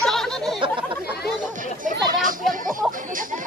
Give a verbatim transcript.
May sadap yung buhok.